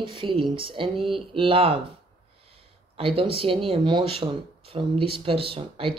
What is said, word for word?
feelings, any love. I don't see any emotion from this person. I